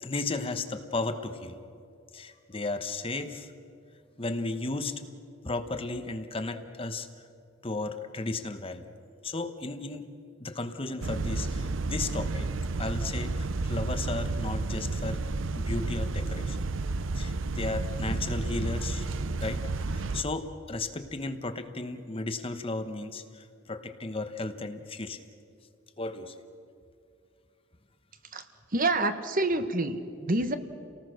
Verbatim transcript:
nature has the power to heal. They are safe when we used properly and connect us to our traditional value. So, in, in the conclusion for this this topic, I will say flowers are not just for beauty or decoration. They are natural healers, right? So, respecting and protecting medicinal flower means protecting our health and future. What do you say? Yeah, absolutely. These are